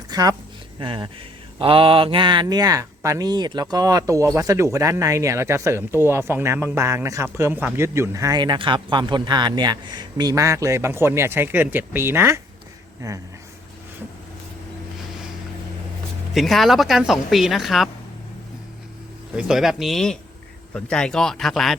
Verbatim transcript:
ครับอ่าเอ่องานเนี่ยปานีตแล้วก็ตัววัสดุด้านในเนี่ยเราจะเสริมตัวฟองน้ำบางๆนะครับเพิ่มความยืดหยุ่นให้นะครับความทนทานเนี่ยมีมากเลยบางคนเนี่ยใช้เกินเจ็ดปีนะอ่าสินค้ารับประกันสองปีนะครับสวยๆแบบนี้สนใจก็ทักไลน์